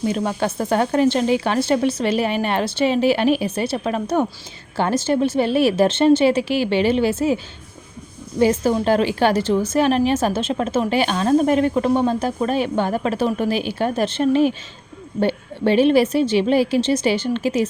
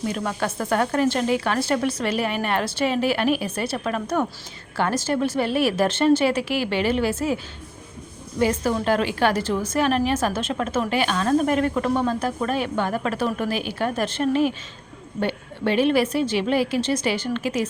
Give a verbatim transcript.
మీరు మాకు కాస్త సహకరించండి, కానిస్టేబుల్స్ వెళ్ళి ఆయన్ని అరెస్ట్ చేయండి అని ఎస్ఐ చెప్పడంతో కానిస్టేబుల్స్ వెళ్ళి దర్శన్ చేతికి బేడీలు వేసి వేస్తూ ఉంటారు. ఇక అది చూసి అనన్య సంతోషపడుతూ ఉంటే ఆనంద భైరవి కుటుంబం అంతా కూడా బాధపడుతూ ఉంటుంది. ఇక దర్శన్ని బె బెడీలు వేసి జీబులో ఎక్కించి స్టేషన్కి తీసుకు